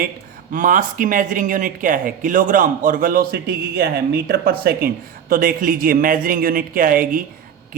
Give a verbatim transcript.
मास की measuring unit क्या है किलोग्राम और वेलोसिटी की क्या है मीटर पर सेकंड। तो देख लीजिए मेजरिंग यूनिट क्या आएगी